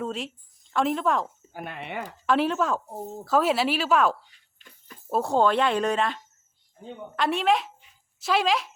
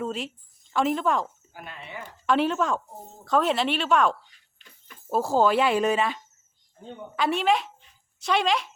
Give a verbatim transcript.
ดูดิเอานี้หรือเปล่าอันไหนอ่ะเอานี้หรือเปล่าเขาเห็นอันนี้หรือเปล่าโอ้ขอใหญ่เลยนะอันนี้ไหมใช่ไหม